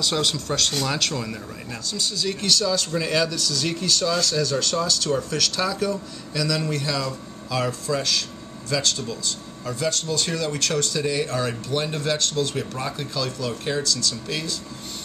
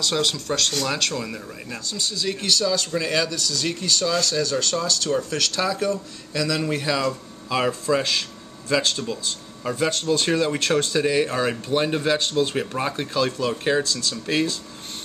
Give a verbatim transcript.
Also have some fresh cilantro in there right now. Some tzatziki sauce. We're going to add the tzatziki sauce as our sauce to our fish taco. And then we have our fresh vegetables. Our vegetables here that we chose today are a blend of vegetables. We have broccoli, cauliflower, carrots, and some peas.